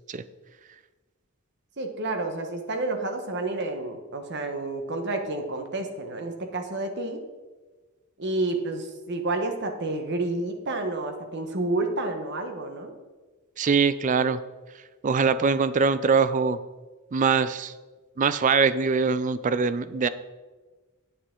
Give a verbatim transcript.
Sí. Sí, claro, o sea, si están enojados se van a ir en, o sea, en contra de quien conteste, ¿no? En este caso de ti, y pues igual y hasta te gritan o hasta te insultan o algo, ¿no? Sí, claro. Ojalá pueda encontrar un trabajo más, más suave, digo yo, en un par de, de